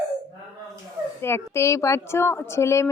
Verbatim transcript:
দেখতেই পাচ্ছ ছেলে মেয়ে